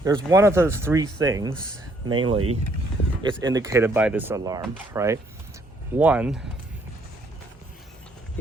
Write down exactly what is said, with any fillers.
there's one of those three things, mainly, is indicated by this alarm, right? One